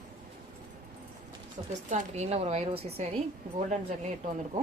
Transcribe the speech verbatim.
So பிஸ்தா க்ரீனில் ஒரு வைரோசி sorry golden Jerly எட்டு வந்திருக்கும்.